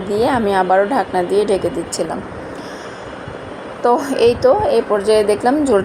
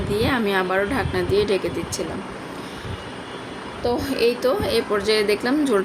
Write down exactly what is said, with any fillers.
দিয়ে আমি আবারও ঢাকনা দিয়ে ঢেকে দিচ্ছিলাম। তো এই তো এই পর্যায়ে দেখলাম ঝোল